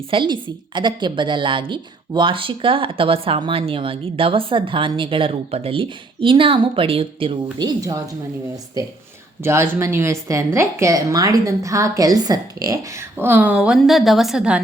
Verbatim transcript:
ಸಲ್ಲಿಸಿ ಅದಕ್ಕೆ ಬದಲಾಗಿ ವಾರ್ಷಿಕ ಅಥವಾ ಸಾಮಾನ್ಯವಾಗಿ ದವಸ ಧಾನ್ಯಗಳ ರೂಪದಲ್ಲಿ ಇನಾಮು ಪಡೆಯುತ್ತಿರುವುದೇ ಜಾರ್ಜ್ ಮನಿ ವ್ಯವಸ್ಥೆ. ಜಾರ್ಜ್ ಮನಿ ವ್ಯವಸ್ಥೆ ಅಂದರೆ ಕೆ ಮಾಡಿದಂತಹ ಕೆಲಸಕ್ಕೆ ಒಂದು ದವಸ ಧಾನ್ಯ